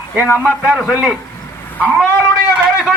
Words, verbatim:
எங்க அம்மா பேரை சொல்லி, அம்மாவுடைய பேரை சொல்லி